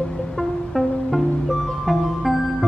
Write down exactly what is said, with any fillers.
(no speech)